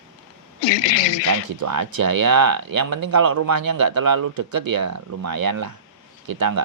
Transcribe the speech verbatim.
Kan gitu aja ya. Yang penting kalau rumahnya nggak terlalu deket ya lumayan lah. Kita nggak